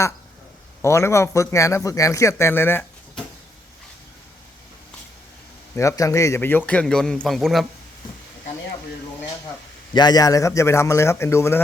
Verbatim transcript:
อ๋อนึกว่าฝึกงานนะฝึกงานเครียดแทนเลยนะนี่ครับช่างที่อย่าไปยกเครื่องยนต์ฝั่งพุ้นครับการนี้ครับลงแล้วครับอย่าๆเลยครับอย่าไปทำมันเลยครับเอ็นดูมันนะครับ